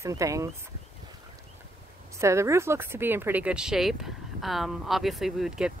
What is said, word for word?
and things. So the roof looks to be in pretty good shape. Um, obviously we would get